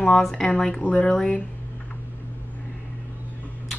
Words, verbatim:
laws, and like literally